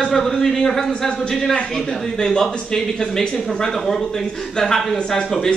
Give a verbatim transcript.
Literally being a president of Status Quo. J J and I hate that they love this cave because it makes him confront the horrible things that happen in the status quo.